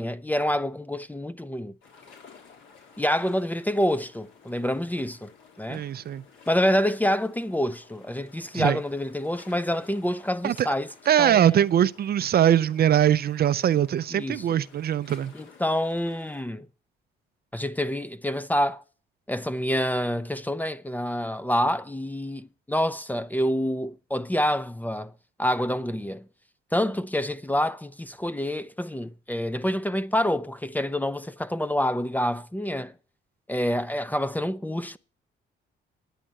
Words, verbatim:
E era uma água com gosto muito ruim. E a água não deveria ter gosto. Lembramos disso, né? Sim, sim. Mas a verdade é que a água tem gosto. A gente disse que sim. a água não deveria ter gosto, mas ela tem gosto por causa dos sais. É, então... ela tem gosto dos sais, dos minerais, de onde ela saiu. Ela tem, sempre Isso. tem gosto, não adianta, né? Então, a gente teve, teve essa, essa minha questão, né, na, lá. E, nossa, eu odiava a água da Hungria. Tanto que a gente lá tem que escolher... Tipo assim, é, depois de um tempo a gente parou, porque querendo ou não, você ficar tomando água de garrafinha é, acaba sendo um custo.